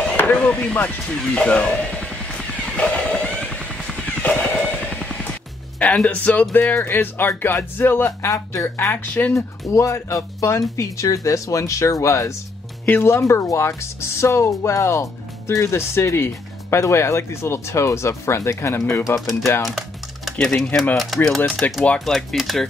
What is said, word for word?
There will be much to rebuild. And so there is our Godzilla After Action. What a fun feature this one sure was. He lumber walks so well through the city. By the way, I like these little toes up front. They kind of move up and down, giving him a realistic walk-like feature.